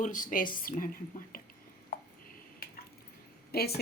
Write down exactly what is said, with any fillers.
Rules వేస్తున్నాను అన్నమాట. వేసే